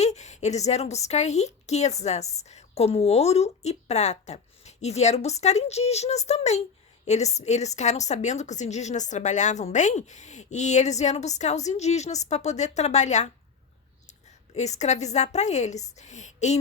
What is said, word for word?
eles vieram buscar riquezas, como ouro e prata. E vieram buscar indígenas também. Eles, eles ficaram sabendo que os indígenas trabalhavam bem e eles vieram buscar os indígenas para poder trabalhar, escravizar para eles. Em